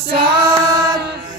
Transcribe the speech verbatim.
side.